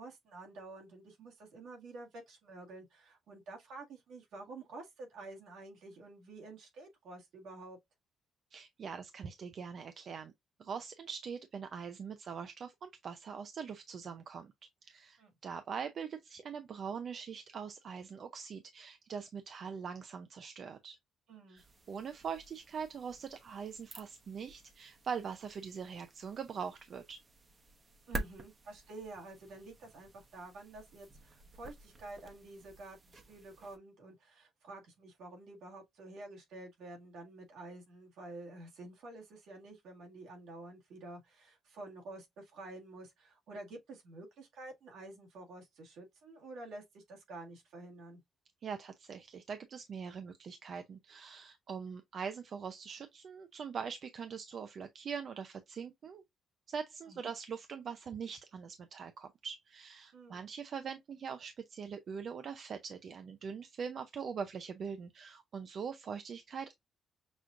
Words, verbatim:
rosten andauernd und ich muss das immer wieder wegschmörgeln. Und da frage ich mich, warum rostet Eisen eigentlich und wie entsteht Rost überhaupt? Ja, das kann ich dir gerne erklären. Rost entsteht, wenn Eisen mit Sauerstoff und Wasser aus der Luft zusammenkommt. Hm. Dabei bildet sich eine braune Schicht aus Eisenoxid, die das Metall langsam zerstört. Hm. Ohne Feuchtigkeit rostet Eisen fast nicht, weil Wasser für diese Reaktion gebraucht wird. Mhm, verstehe. Also dann liegt das einfach daran, dass jetzt Feuchtigkeit an diese Gartenstühle kommt und frage ich mich, warum die überhaupt so hergestellt werden dann mit Eisen, weil äh, sinnvoll ist es ja nicht, wenn man die andauernd wieder von Rost befreien muss. Oder gibt es Möglichkeiten, Eisen vor Rost zu schützen oder lässt sich das gar nicht verhindern? Ja, tatsächlich. Da gibt es mehrere Möglichkeiten. Um Eisen vor Rost zu schützen, zum Beispiel könntest du auf Lackieren oder Verzinken setzen, Mhm. sodass Luft und Wasser nicht an das Metall kommt. Hm. Manche verwenden hier auch spezielle Öle oder Fette, die einen dünnen Film auf der Oberfläche bilden und so Feuchtigkeit